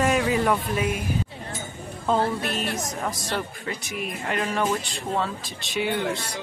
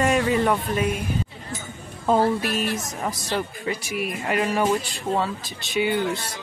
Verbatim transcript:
Very lovely. All these are so pretty. I don't know which one to choose.